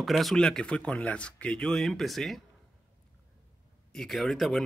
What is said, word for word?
Crásula, que fue con las que yo empecé y que ahorita, bueno,